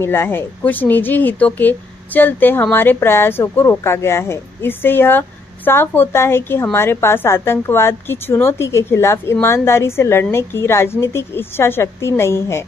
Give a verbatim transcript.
मिला है। कुछ निजी हितों के चलते हमारे प्रयासों को रोका गया है। इससे यह साफ होता है कि हमारे पास आतंकवाद की चुनौती के खिलाफ ईमानदारी से लड़ने की राजनीतिक इच्छा शक्ति नहीं है।